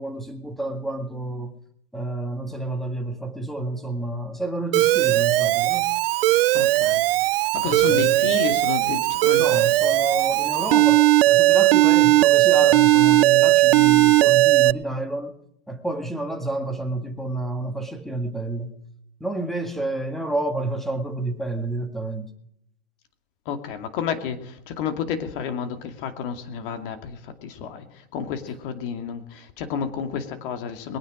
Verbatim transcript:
quando si butta l'agguanto, ehm, non se ne vada via per fatti suoi, insomma, servono gestire in pratica, no? Okay. Ma cosa sono dei fili? Sono dei No, sono in Europa, per esempio in altri paesi tipo paesi arabi sono dei lacci di cordino, di nylon, e poi vicino alla zampa c'hanno tipo una, una fascettina di pelle. Noi invece in Europa li facciamo proprio di pelle direttamente. Ok, ma com'è che, cioè come potete fare in modo che il falco non se ne vada per i fatti suoi con questi cordini? Non- cioè come con questa cosa, sono